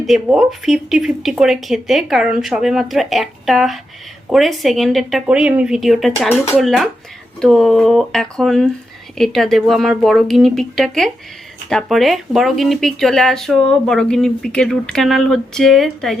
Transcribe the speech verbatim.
দেব fifty fifty করে খেতে, কারণ সবে মাত্র একটা করে সেকেন্ডেরটা করেই আমি ভিডিওটা চালু করলাম। তো এখন এটা দেব আমার বড় গিনিপিকটাকে। তারপরে বড় গিনিপিক চলে আসো, বড় গিনিপিকের রুট ক্যানাল হচ্ছে, তাই